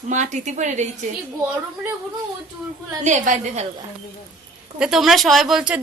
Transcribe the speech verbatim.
মাটিতে পড়ে রয়েছে, গরম রে কোনো চুল খোলা নেই বাইরে ফেলবা। তো তোমরা সবাই বলছো